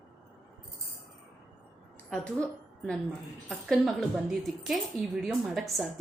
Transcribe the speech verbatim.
ಅದು ನನ್ನ ಅಕ್ಕನ ಮಗಳು ಬಂದಿದ್ದಕ್ಕೆ ಈ ವಿಡಿಯೋ ಮಾಡೋಕ್ಕೆ ಸಾಧ್ಯ.